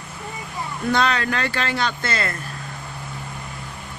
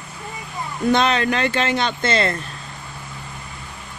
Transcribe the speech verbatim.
No, no going up there.